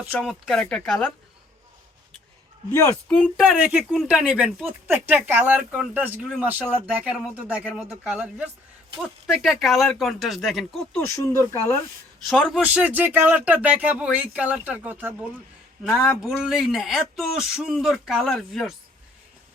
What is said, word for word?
চমৎকার একটা colour viewers, কোনটা রেখে কোনটা নেবেন, প্রত্যেকটা কালার কন্ট্রাস্টগুলি মাশাআল্লাহ দেখার মতো দেখার মতো কালার ভিউয়ার্স, প্রত্যেকটা কালার কন্ট্রাস্ট দেখেন কত সুন্দর কালার। সর্বশেষ যে কালারটা দেখাবো এই কালারটার কথা বল না বললেই না, এত সুন্দর কালার ভিউয়ার্স,